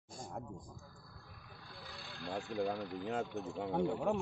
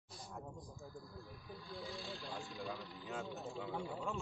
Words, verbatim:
mask लगाना चाहिए ना, आपको जुकाम